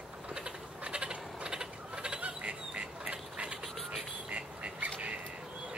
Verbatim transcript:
(no speech)